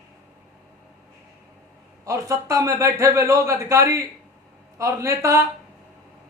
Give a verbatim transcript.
और सत्ता में बैठे हुए लोग, अधिकारी और नेता